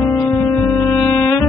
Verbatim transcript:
(no speech)